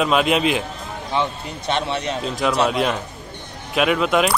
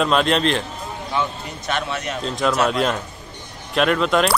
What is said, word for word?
मादियाँ भी है? हाँ, तीन चार मादियाँ तीन चार मादियाँ हैं। क्या रेट बता रहे हैं?